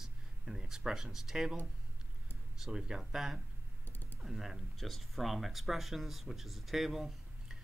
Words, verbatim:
in the expressions table. So we've got that. And then just from expressions, which is a table,